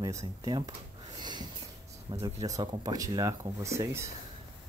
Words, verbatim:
meio sem tempo, mas eu queria só compartilhar com vocês